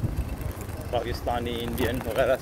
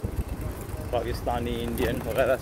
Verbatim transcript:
Pakistani, Indian वगैरह